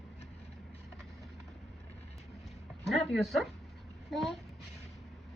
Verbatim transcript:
Ne yapıyorsun? Ne?